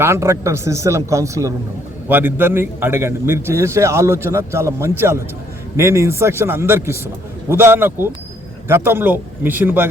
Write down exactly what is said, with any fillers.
Contractor Srisailam councillor ఉన్నాడు, వారిద్దరిని అడగండి. మీరు చేసే ఆలోచన చాలా మంచి ఆలోచన. నేను ఇన్స్ట్రక్షన్ అందరికి ఇస్తున్నా. ఉదాహరణకు గతంలో మిషన్